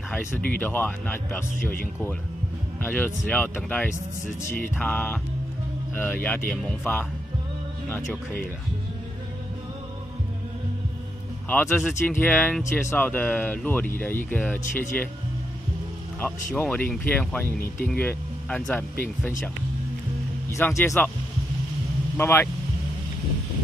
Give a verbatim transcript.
还是绿的话，那表示就已经过了，那就只要等待时机它呃芽点萌发，那就可以了。好，这是今天介绍的酪梨的一个切接。好，喜欢我的影片，欢迎你订阅、按赞并分享。以上介绍，拜拜。